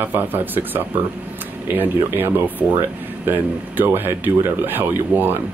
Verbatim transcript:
five five six upper and, you know, ammo for it, then go ahead, do whatever the hell you want.